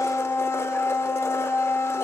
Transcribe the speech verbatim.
(no speech)